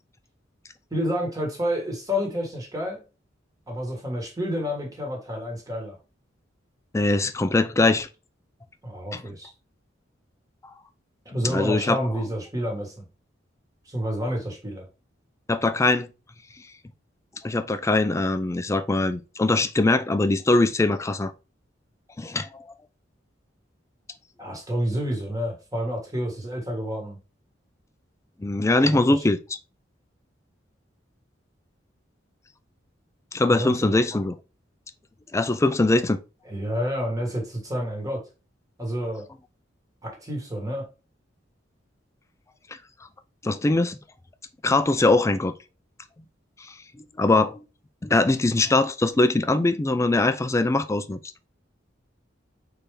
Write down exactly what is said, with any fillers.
Viele sagen, Teil zwei ist storytechnisch geil, aber so von der Spieldynamik her war Teil eins geiler. Nee, ist komplett gleich. Oh, hoffe ich. Ich muss also ich schauen, hab, wie ich das Spiel am besten. Beziehungsweise wann ich das spiele. Ich habe da kein, ich habe da kein, ähm, ich sag mal, Unterschied gemerkt, aber die Story ist zehnmal krasser. Ja, Story sowieso, ne? Vor allem Atreus ist älter geworden. Ja, nicht mal so viel. Ich glaube, er ist fünfzehn, sechzehn so. Er ist so fünfzehn, sechzehn. Ja, ja, und er ist jetzt sozusagen ein Gott. Also aktiv so, ne? Das Ding ist, Kratos ist ja auch ein Gott. Aber er hat nicht diesen Status, dass Leute ihn anbeten, sondern er einfach seine Macht ausnutzt.